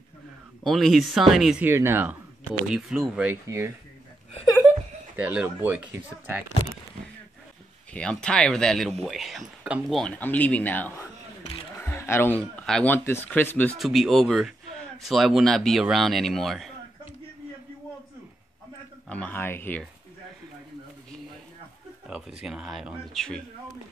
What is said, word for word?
Only his sign is here now. Oh, he flew right here. That little boy keeps attacking me. Okay, I'm tired of that little boy. I'm, I'm going. I'm leaving now. I don't. I want this Christmas to be over, so I will not be around anymore. I'm gonna hide here. Elf is gonna hide on the tree.